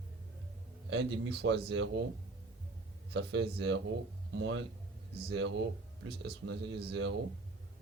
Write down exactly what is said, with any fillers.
un demi fois zéro, ça fait zéro, moins zéro, plus exponentielle de zéro.